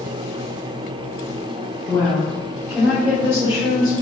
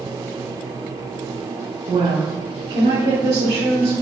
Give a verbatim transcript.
Well, can I get this insurance